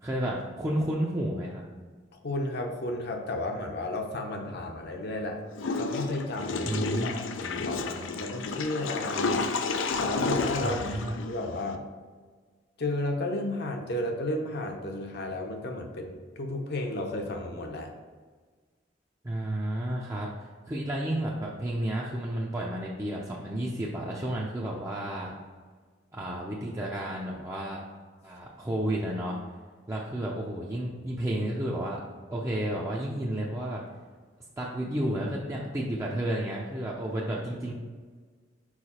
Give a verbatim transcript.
เคยแบบคุ้นคุ้นหูไหมครับคุณครับคุณครับแต่ว่าเหมือนว่าเราฟังมันผ่านมาเรื่อยๆแหละเราไม่เคยจำเลยว่ามันชื่ออะไรที่แบบว่าเจอแล้วก็เลื่อนผ่านเจอแล้วก็เลื่อนผ่านแต่สุดท้ายแล้วมันก็เหมือนเป็นทุกๆเพลงเราเคยฟังมาหมดแหละอ่าครับคืออีลายิ่งแบบแบบเพลงเนี้ยคือมันมันปล่อยมาในปีแบบสองพันยี่สิบอะแล้วช่วงนั้นคือแบบว่าอ่าวิกฤตการณ์แบบว่าอ่าโควิดอะเนาะแล้วคือแบบโอ้โหยิ่งยิ่งเพลงก็คือแบบว่าโอเคแบบว่ายิ่งอินเลยเพราะว่าแบบ stuck with you แล้วก็ยังติดอยู่กับเธออย่างเงี้ยคือแบบโอ้เป็นแบบจริง